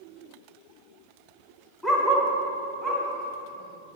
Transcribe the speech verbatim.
(no speech)